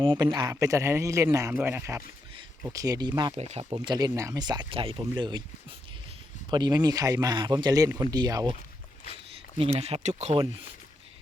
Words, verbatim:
โอ้เป็นอ่าเป็นสถานที่เล่นน้ำด้วยนะครับโอเคดีมากเลยครับผมจะเล่นน้ำให้สะใจผมเลยพอดีไม่มีใครมาผมจะเล่นคนเดียวนี่นะครับทุกคน